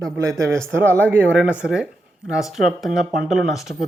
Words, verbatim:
డబ్బులు అయితే వేస్తారు. అలాగే ఎవరైనా సరే రాష్ట్ర వ్యాప్తంగా పంటలు నష్టపోతే